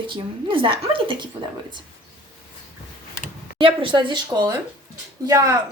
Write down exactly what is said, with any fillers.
Такі, не знаю, мені такі подобаються. Я прийшла зі школи. Я